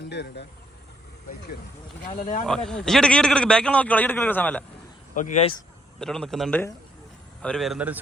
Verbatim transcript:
ബാക്കിൽ നോക്കിയോളൂ, എടുക്കുന്ന സമയമല്ല. ഓക്കെ ഗൈസ്, ഇവരോട് നിൽക്കുന്നുണ്ട്. അവർ വരുന്നൊരു